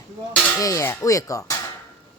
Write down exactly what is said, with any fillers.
이거? 예예, 위에 거.